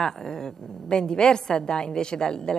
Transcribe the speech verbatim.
ben diversa da, invece da, dalla